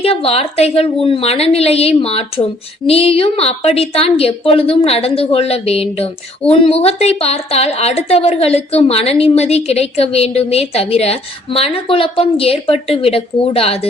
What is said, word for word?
வார்த்தைகள் உன் மனநிலையை மாற்றும். நீயும் அப்படித்தான் எப்பொழுதும் நடந்து கொள்ள வேண்டும். உன் முகத்தை பார்த்தால் அடுத்தவர்களுக்கு மன நிம்மதி கிடைக்க வேண்டுமே தவிர மனக்குழப்பம் ஏற்பட்டு விடக்கூடாது.